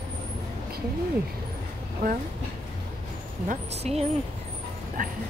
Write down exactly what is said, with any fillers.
Okay, well, not seeing